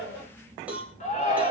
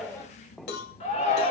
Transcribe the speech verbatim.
(no speech)